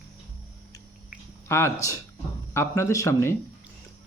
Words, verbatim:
আজ আপনাদের সামনে